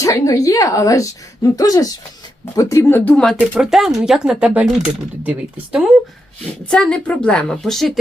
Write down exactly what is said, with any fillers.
звичайно, є, але ж, ну, теж ж потрібно думати про те, ну, як на тебе люди будуть дивитись. Тому це не проблема. Пошити